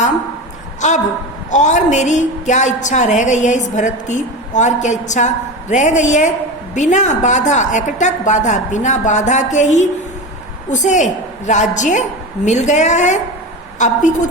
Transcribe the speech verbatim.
अब और मेरी क्या इच्छा रह गई है इस भरत की, और क्या इच्छा रह गई है, बिना बाधा, एकटक बाधा, बिना बाधा के ही उसे राज्य मिल गया है। अब भी कुछ